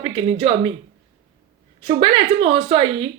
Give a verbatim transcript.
topic níjọ́ mi ṣùgbọ́n lè tí mò ń sọ yìí